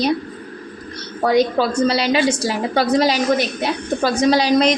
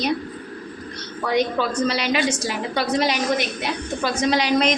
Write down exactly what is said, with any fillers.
है और एक प्रॉक्सिमल एंड और डिस्टल एंड है। प्रॉक्सिमल एंड को देखते हैं। तो प्रॉक्सिमल एंड में